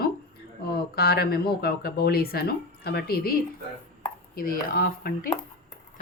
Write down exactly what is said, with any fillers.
కారం ఏమో ఒక ఒక బౌల్ వేసాను కాబట్టి ఇది ఇది హాఫ్ అంటే